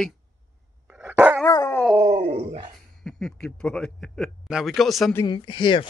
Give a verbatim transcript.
Good boy. Now we've got something here